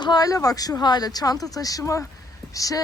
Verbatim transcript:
Hale bak, şu hale, çanta taşıma şey